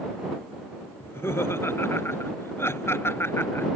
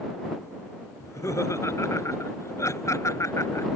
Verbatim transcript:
(no speech)